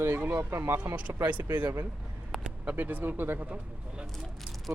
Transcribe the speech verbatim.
এগুলো আপনার মাথা নষ্ট প্রাইসে পেয়ে যাবেন। আপনি ড্রেসগুলো করে দেখাতো।